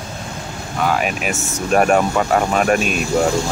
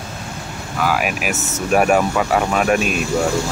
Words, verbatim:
A N S sudah ada empat armada nih baru